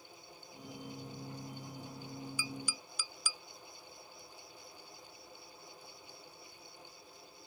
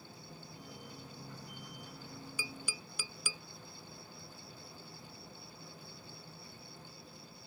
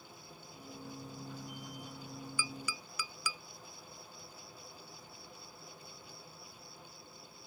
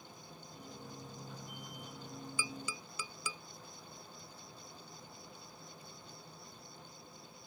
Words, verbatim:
(no speech)